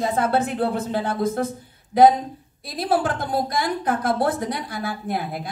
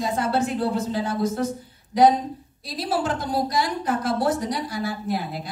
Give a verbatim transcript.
Gak sabar sih dua puluh sembilan Agustus, dan ini mempertemukan kakak bos dengan anaknya, ya kan?